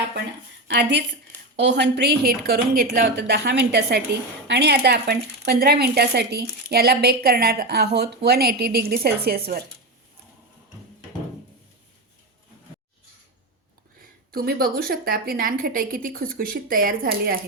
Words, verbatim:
आपण आधीच oven pre heat करून घेतला होता दहा मिनटासाठी आणि आता आपण पंधरा मिनटासाठी याला बेक करणार आहोत वन एटी डिग्री सेल्सिअसवर। तुम्ही बघू शकता आपली नानखटाई किती खुसखुशीत तयार झाली आहे।